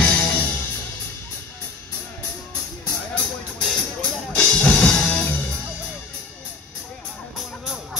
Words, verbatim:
I have one. I have one of those.